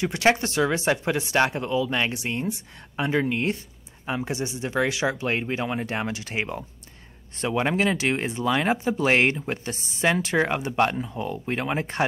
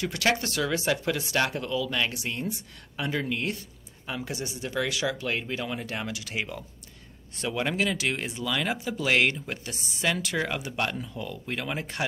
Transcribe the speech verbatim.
To protect the surface, I've put a stack of old magazines underneath because um, this is a very sharp blade. We don't want to damage a table. So what I'm going to do is line up the blade with the center of the buttonhole. We don't want to cut